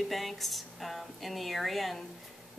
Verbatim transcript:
banks um, in the area, and